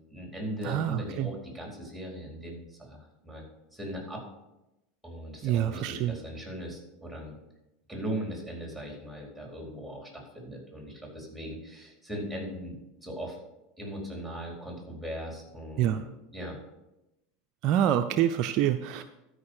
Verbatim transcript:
'n Ende Ah, und dann ja okay. auch die ganze Serie in dem, sage ich mal, Sinne ab. Und es ist ja auch Ja, wichtig, verstehe. dass ein schönes oder 'n gelungenes Ende, sage ich mal, da irgendwo auch stattfindet. Und ich glaube, deswegen sind Enden so oft emotional kontrovers und Ja. ja. Ah, okay, verstehe.